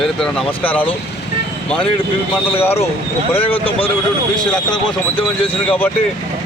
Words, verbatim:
పేరు పేరు నమస్కారాలు. మహనీయుడు పివి మండల్ గారు ఒక ప్రయోగంతో మొదలుపెట్టి బీసీ హక్కుల కోసం ఉద్యమం చేసింది కాబట్టి